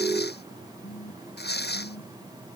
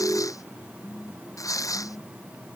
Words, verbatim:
(no speech)